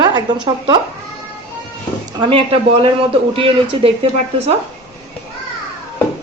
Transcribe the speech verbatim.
একদম শক্ত। আমি একটা বলের মধ্যে উঠিয়ে নিচ্ছি, দেখতে পারতেছো।